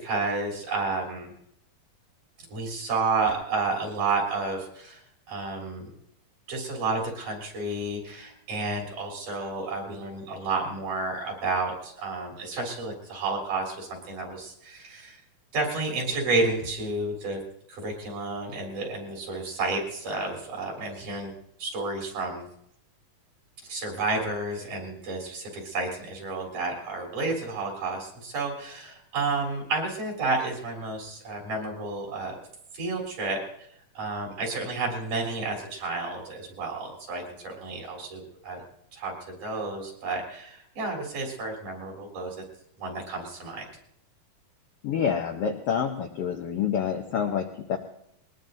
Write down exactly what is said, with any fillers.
'cause, um, we saw, uh, a lot of, um, just a lot of the country, and also, uh, we learned a lot more about, um, especially, like, the Holocaust was something that was definitely integrated into the curriculum and the and the sort of sites of, um and hearing stories from survivors and the specific sites in Israel that are related to the Holocaust, and so, um, I would say that that is my most, uh, memorable, uh, field trip. Um, I certainly had many as a child as well, so I can certainly also, uh, talk to those, but, yeah, I would say as far as memorable goes, it's one that comes to mind. Yeah, that sounds like it was when you guys it sounds like that